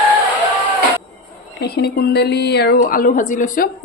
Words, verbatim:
এইখিনি কুণ্ডলি আৰু আলু ভাজি লৈছোঁ